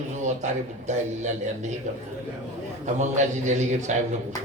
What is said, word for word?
તારી બધા લીલા લેર નહીં કરતો. આ મંગાજી ડેલિગેટ સાહેબને પૂછો.